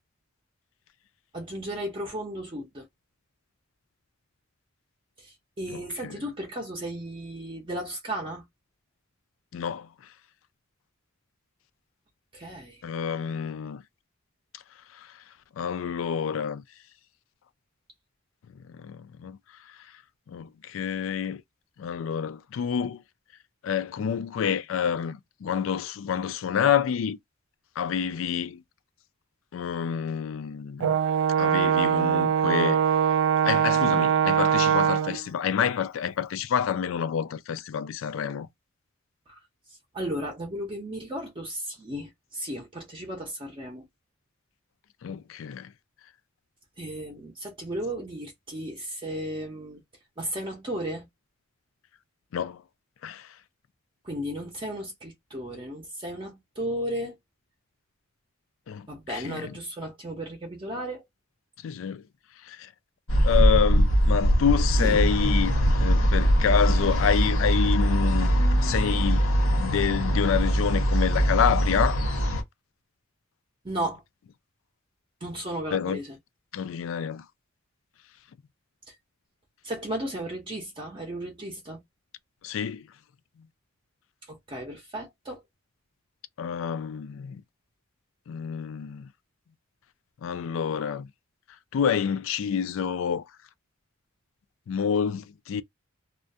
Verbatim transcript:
Aggiungerei profondo sud. E Ok. senti, tu per caso sei della Toscana? No. Ok. Ehm, allora, mm, ok. Allora, tu eh, comunque ehm, quando, su- quando suonavi avevi, mm, avevi comunque... hai- eh, scusami, hai partecipato al festival? Hai mai parte- hai partecipato almeno una volta al Festival di Sanremo? Allora, da quello che mi ricordo, sì, sì, ho partecipato a Sanremo. Ok. Ehm, senti, volevo dirti se... Ma sei un attore? No. Quindi non sei uno scrittore, non sei un attore. Va Ok. bene, no, era giusto un attimo per ricapitolare. Sì, sì. Ehm, ma tu sei, eh, per caso, hai, hai, mh, sei del- di una regione come la Calabria? No, non sono Eh, or- calabrese. originaria? Senti, ma tu sei un regista? Eri un regista? Sì. Ok, perfetto. Ehm, mm, allora, tu hai inciso molti.